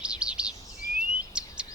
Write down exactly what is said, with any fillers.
(no speech)